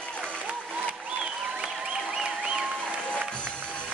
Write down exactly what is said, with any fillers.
(no speech)